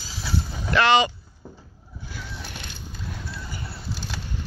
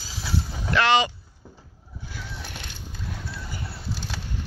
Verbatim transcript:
Out.